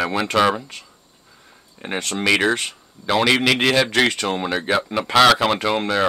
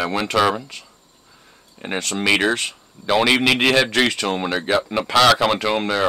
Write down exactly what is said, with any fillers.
wind turbines, and then some meters. Don't even need to have juice to them when they've got no power coming to them. They're